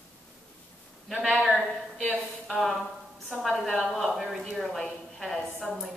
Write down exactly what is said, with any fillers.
No matter if um, somebody that I love very dearly has suddenly